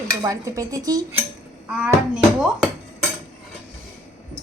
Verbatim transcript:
তো বাড়িতে পেতেছি। আর নেব